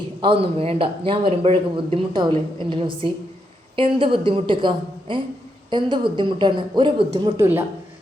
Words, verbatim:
അതൊന്നും വേണ്ട, ഞാൻ വരുമ്പോഴൊക്കെ ബുദ്ധിമുട്ടാവില്ലേ എൻ്റെ നുസി? എന്ത് ബുദ്ധിമുട്ടൊക്കെ? ഏ എന്ത് ബുദ്ധിമുട്ടാണ്? ഒരു ബുദ്ധിമുട്ടുമില്ല.